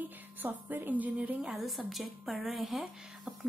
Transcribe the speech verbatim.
software engineering as a subject पढ़ रहे हैं अपने